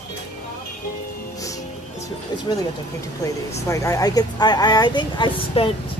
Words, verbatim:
It's, it's really addicting to play these. Like I, I get, I, I think I spent